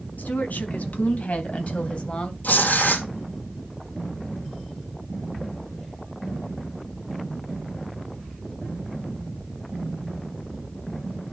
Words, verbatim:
Stuart shook his plumed head until his long...